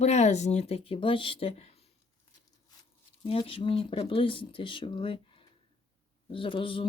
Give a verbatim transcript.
праздні такі, бачите? Як ж мені приблизити, щоб ви зрозуміли?